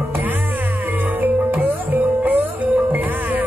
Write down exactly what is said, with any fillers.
(no speech)